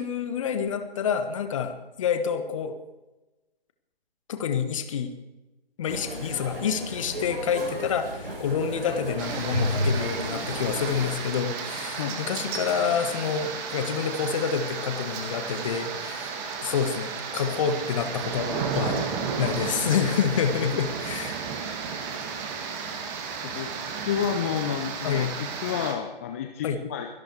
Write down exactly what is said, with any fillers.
ぐらいになったらなんか意外とこう特に意識まあ意識そうか意識して書いてたらこう論理立ててなんか物を書けるようになった気はするんですけど、昔からその自分で構成立てて書くのが苦手で、そうですね、書こうってなったことはないです僕はもうあの実はあの一、はい、まあ